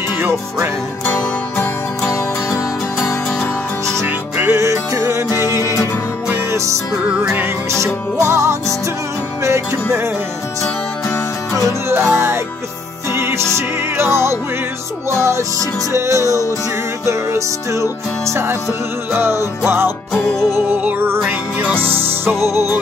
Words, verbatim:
your friend. She's beckoning, whispering, she wants to make amends. But like the thief she always was, she tells you there's still time for love while pouring your soul